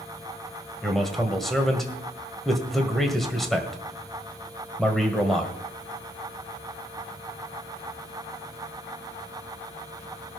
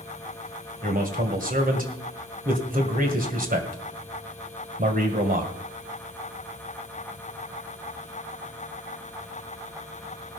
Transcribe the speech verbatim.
Your most humble servant, with the greatest respect, Marie Bromard.